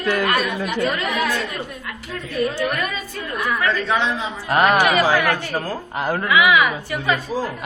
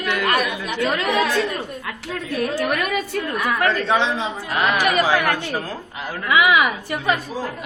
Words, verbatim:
చెప్పండి.